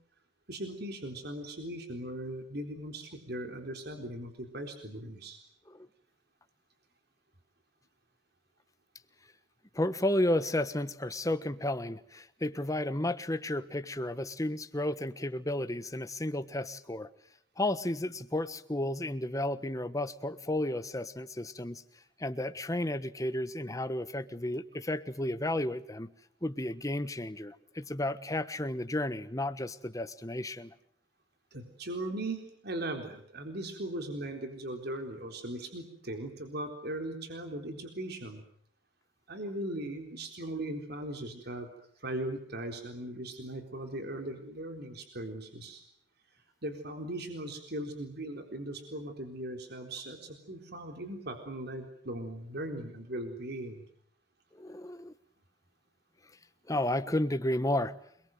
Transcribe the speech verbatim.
Presentations, an exhibition, or they demonstrate their understanding and multiplies the learners. Portfolio assessments are so compelling. They provide a much richer picture of a student's growth and capabilities than a single test score. Policies that support schools in developing robust portfolio assessment systems and that train educators in how to effectively, effectively evaluate them would be a game changer. It's about capturing the journey, not just the destination. The journey, I love that. And this focus on the individual journey also makes me think about early childhood education. I believe strongly in policies that prioritize and invest in high quality early learning experiences. The foundational skills developed in those formative years have such a profound impact on lifelong learning and well being. Oh, I couldn't agree more.